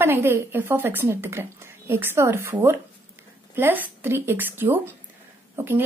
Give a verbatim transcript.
இப்ப நான் இதை f of x ன்னு எடுத்துக்கிறேன். x power four plus three x cube. ஓகேங்களா?